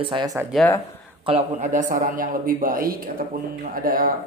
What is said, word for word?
saya saja. Kalaupun ada saran yang lebih baik ataupun ada